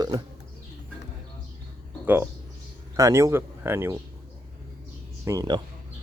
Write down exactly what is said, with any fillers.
นะก็ห้านิ้วครับห้านิ้วนี่เนาะ